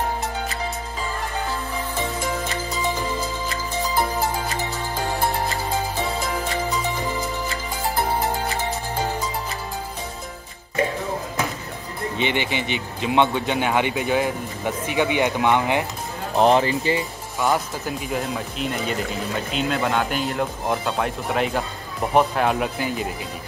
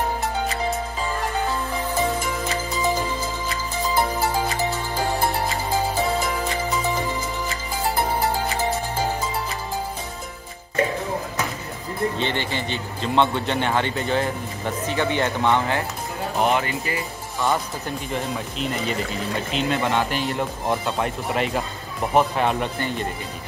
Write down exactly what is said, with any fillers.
ये देखें जी, जुम्मा गुज्जर निहारी पे जो है लस्सी का भी एहतमाम है और इनके ख़ास किस्म की जो है मशीन है। ये देखें जी, मशीन में बनाते हैं ये लोग और सफाई सुथराई का बहुत ख्याल रखते हैं। ये देखें जी।